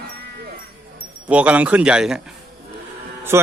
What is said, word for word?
วัวกำลังขึ้นใหญ่ฮะ